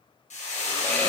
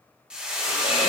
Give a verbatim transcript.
(no speech)